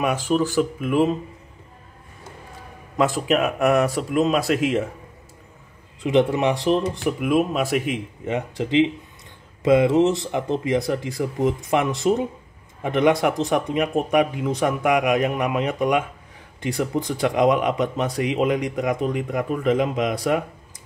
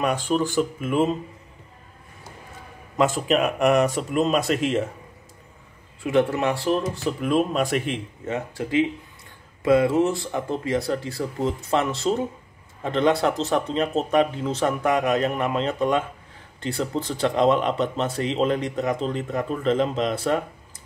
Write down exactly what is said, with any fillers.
Masyhur sebelum masuknya uh, sebelum Masehi ya. Sudah termasyhur sebelum Masehi ya. Jadi Barus atau biasa disebut Fansur adalah satu-satunya kota di Nusantara yang namanya telah disebut sejak awal abad Masehi oleh literatur-literatur dalam bahasa